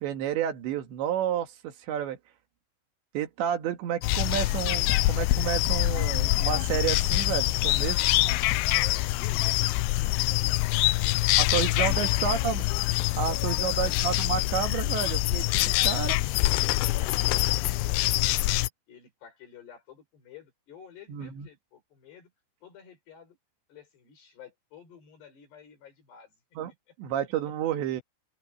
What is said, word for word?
Venere a Deus. Nossa senhora, velho. Você tá doido? Como é que começa um, como é que começa um, uma série assim, velho? De começo. A sorrisão da estátua. A sorrisão da estátua macabra, velho. Que cara. Ele com aquele olhar todo com medo. Eu olhei do mesmo jeito, pô, com medo, todo arrepiado. Falei assim, vixe, vai todo mundo ali vai, vai de base. Vai todo mundo morrer.